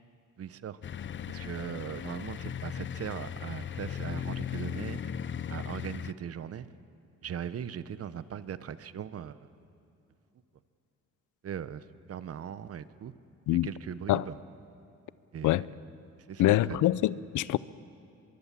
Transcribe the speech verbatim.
D'où il sort. Parce que euh, normalement, tu sais, bah, ça te sert à, classer- à ranger tes données, à organiser tes journées. J'ai rêvé que j'étais dans un parc d'attractions euh, fou, quoi. C'est euh, super marrant et tout. J'ai Mm. quelques bribes Ah, et ouais. c'est ça Mais en fait. après, en fait, je pense.